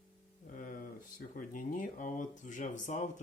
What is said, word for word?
Сьогодні ні, а от вже взавтра